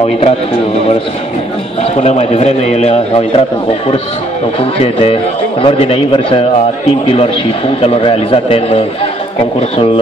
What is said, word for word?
Au intrat, cum spuneam mai devreme, ele au intrat în concurs în funcție de, în ordine inversă a timpilor și punctelor realizate în concursul